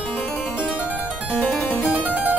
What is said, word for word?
(no speech)